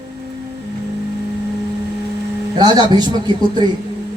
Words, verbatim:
राजा भीष्म की पुत्री